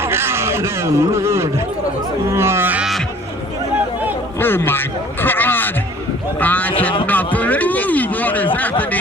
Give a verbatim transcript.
Oh, Lord. Oh, my God. I cannot believe what is happening.